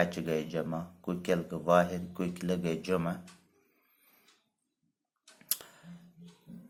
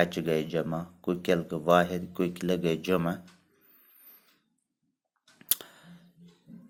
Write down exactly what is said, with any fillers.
kaç gaya jama ko kelga wahid ko kila gaya jama